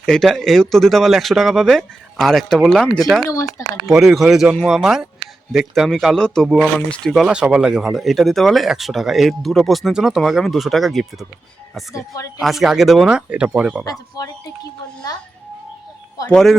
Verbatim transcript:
এইটা এই উত্তর দিতে পারলে একশো টাকা পাবে। আর একটা বললাম যেটা পরের ঘরে জন্ম আমার, দেখতে আমি কালো তবু আমার মিষ্টি গলা, সবার লাগে ভালো, এটা দিতে পারলে একশো টাকা। এই দুটো প্রশ্নের জন্য তোমাকে আমি দুশো টাকা গিফট দেবো আজকে। আজকে আগে দেবো না, এটা পরে পাবা। পরের